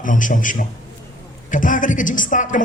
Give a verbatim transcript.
anong siyong siyong. Kataga di ka jing start ka